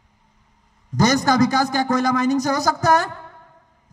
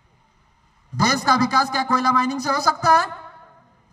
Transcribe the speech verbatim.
देश का विकास क्या कोयला माइनिंग से हो सकता है?